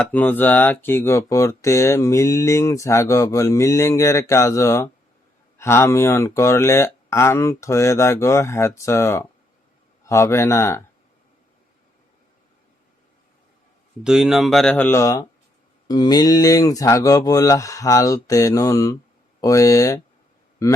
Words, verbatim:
আত্মজা কি গো পড়তে মিল্লিং ঝাগবল মিল্লিংয়ের কাজ হামিয়ন করলে আন থয়ে দাগো হ্যাচ হবে না। দুই নম্বরে হলো মিল্লিং ঝাগবল হালতে নুন ওয়ে